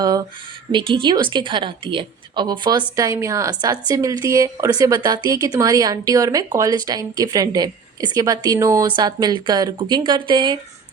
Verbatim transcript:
Mickey की उसके घर आती है और वो फर्स्ट टाइम यहाँ असाद से मिलती है और उसे बताती है कि तुम्हारी आंटी और मैं कॉलेज टाइम के फ्रेंड हैं। इसके बाद तीनों साथ मिलकर कुकिंग करते हैं